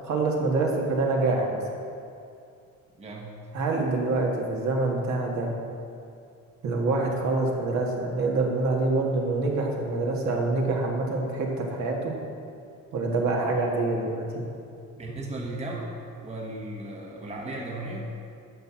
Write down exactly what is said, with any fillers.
خلص مدرستك ان انا قاعد مثلا. هل دلوقتي في الزمن بتاعنا ده لو واحد خلص مدرسة نقدر نقول عليه برضه إنه نجح في المدرسة أو نجح عامة في حتة في حياته، ولا ده بقى حاجة عادية دلوقتي؟ بالنسبة للجامعة وال... والعملية الجامعية.